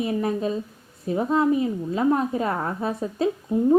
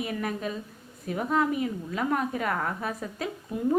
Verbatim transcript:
எண்ணங்கள் சிவகாமியின் உள்ளமாகிற ஆகாசத்தில் கும்மு